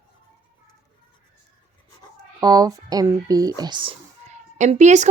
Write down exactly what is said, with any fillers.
of M P S. M P S का